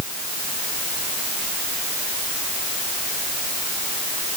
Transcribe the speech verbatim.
(no speech)